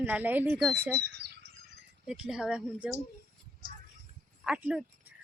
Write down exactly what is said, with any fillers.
ના લઈ લીધો છે એટલે હવે હું જઉં આટલું